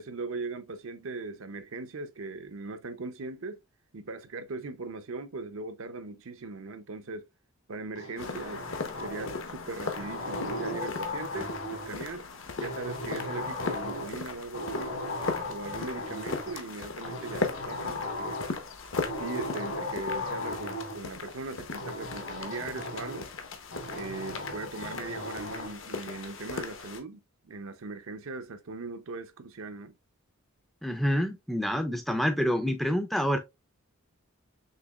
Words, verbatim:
veces luego llegan pacientes a emergencias que no están conscientes y para sacar toda esa información, pues luego tarda muchísimo, ¿no? Entonces, para emergencias sería súper rapidísimo. Ya llega el paciente, escanear, ya sabes que es alérgico a la insulina o algo así, o algún medicamento y inmediatamente ya y este, entre que se habla con, con la persona, se contacta con familiares o algo, eh, puede tomar media hora, ¿no? Y en el tema de la salud, en las emergencias hasta un minuto es crucial, ¿no? Ujú, no, está mal, pero mi pregunta ahora